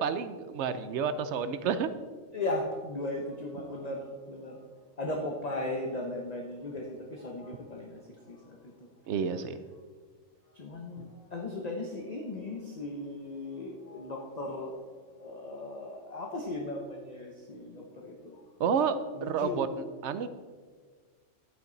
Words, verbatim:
Paling Mario atau Sonic lah. Iya, dua itu cuma benar benar. Ada Popeye dan lain-lainnya juga sih, tapi Sonic itu paling asik sih saat itu. Iya sih. Cuman aku sukanya si ini si dokter uh, apa sih namanya si dokter itu? Oh, robot Anik.